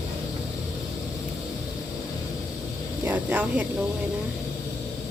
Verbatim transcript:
เดี๋ยวจะเอาเห็ดลงเลยนะ